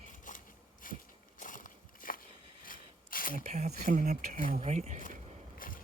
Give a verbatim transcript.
My path coming up to our right.